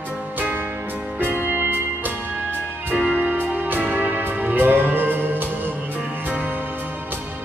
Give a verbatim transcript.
Love